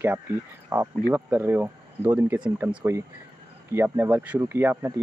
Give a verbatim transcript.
कि आपकी आप गिव अप कर रहे हो दो दिन के सिम्टम्स को ही, कि आपने वर्क शुरू किया, आपने